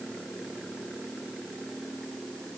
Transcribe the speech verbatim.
(no speech)